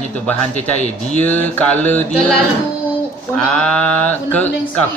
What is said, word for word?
Itu bahan cecair dia, color dia terlalu warna, ah, warna ke,